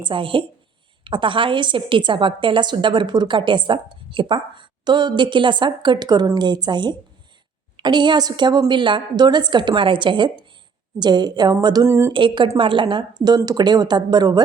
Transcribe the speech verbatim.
आहे. आता हा आहे सेफ्टीचा भाग, त्याला सुद्धा भरपूर काटे असतात. हे पहा, तो देखील असा कट करून घ्यायचा आहे. आणि ह्या सुक्या बोंबीलला दोनच कट मारायचे आहेत. जे मधून एक कट मारला ना दोन तुकडे होतात बरोबर.